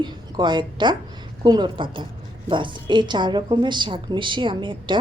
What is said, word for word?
কয়েকটা কুমড়োর পাতা। বাস এই চার রকমের শাক মিশিয়ে আমি একটা